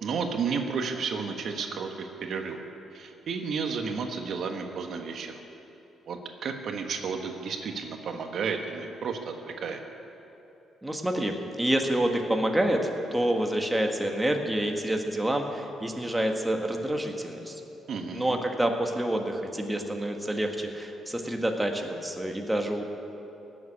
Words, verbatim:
Ну вот мне проще всего начать с коротких перерывов и не заниматься делами поздно вечером. Вот как понять, что отдых действительно помогает, а не просто отвлекает? Ну смотри, если отдых помогает, то возвращается энергия, интерес к делам и снижается раздражительность. Мгм. Ну а когда после отдыха тебе становится легче сосредотачиваться и даже